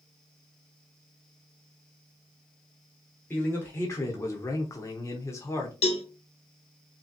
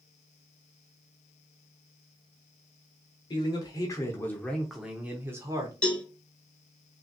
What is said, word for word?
feeling of hatred was rankling in his heart.